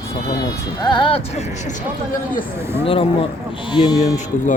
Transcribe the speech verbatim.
Sağlam olsun. Bunlar ama yem yemiş kızlar.